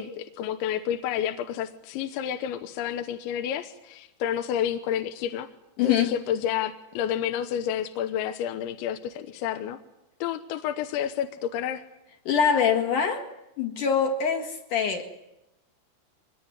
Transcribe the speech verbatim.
eh, como que me fui para allá, porque, o sea, sí sabía que me gustaban las ingenierías, pero no sabía bien cuál elegir, ¿no? Entonces Ujú. dije, pues ya lo de menos es ya después ver hacia dónde me quiero especializar, ¿no? ¿Tú, tú por qué estudiaste tu carrera? La verdad, yo, este,